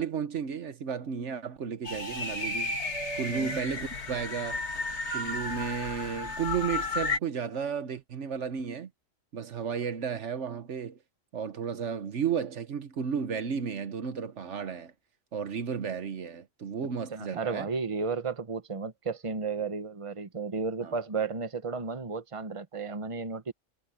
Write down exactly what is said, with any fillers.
पहुंचेंगे, ऐसी बात नहीं है, आपको लेके जाएंगे मनाली भी। कुल्लू, पहले कुल्लू आएगा। कुल्लू में कुल्लू में इट्सेल्फ कोई ज़्यादा देखने वाला नहीं है, बस हवाई अड्डा है वहाँ पे। और थोड़ा सा व्यू अच्छा है क्योंकि कुल्लू वैली में है, दोनों तरफ पहाड़ है और रिवर बह रही है, तो वो अच्छा। मस्त अरे जगह है। भाई रिवर का तो पूछे मत, क्या सीन रहेगा रिवर वैली तो। रिवर के हाँ, पास बैठने से थोड़ा मन बहुत शांत रहता है यार, मैंने ये नोटिस